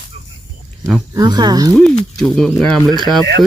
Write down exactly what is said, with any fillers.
เอาค่ะจุกงามเลยครับ